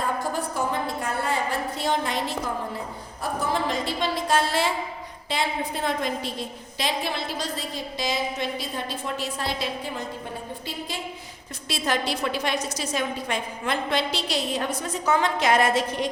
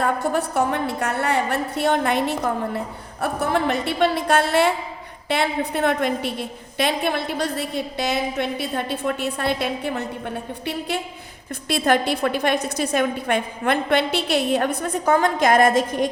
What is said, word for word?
आपको बस कॉमन निकालना है, वन थ्री और नाइन ही कॉमन है। अब कॉमन मल्टीपल निकालने हैं टेन फिफ्टीन और ट्वेंटी के। टेन के मल्टीपल्स देखिए टेन ट्वेंटी थर्टी फोर्टी, ये सारे टेन के मल्टीपल है। फिफ्टीन के fifty thirty forty five sixty seventy five, one twenty के ये। अब इसमें से कॉमन क्या आ रहा है देखिए,